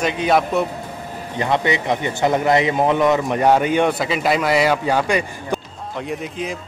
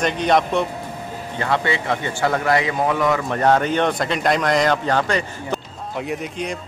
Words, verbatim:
जैसे कि आपको यहाँ पे काफ़ी अच्छा लग रहा है ये मॉल और मज़ा आ रही है और सेकंड टाइम आए हैं आप यहाँ पे तो और ये देखिए